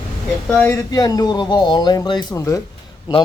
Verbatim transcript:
എട്ടായിരത്തി അഞ്ഞൂറ് രൂപ ഓൺലൈൻ പ്രൈസ് ഉണ്ട്.